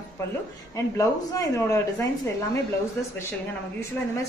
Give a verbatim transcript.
pallu and blouse இதனோட டிசைன்ஸ்ல எல்லாமே blouse தான் ஸ்பெஷல்ங்க. நமக்கு யூசுவலா இந்த மாதிரி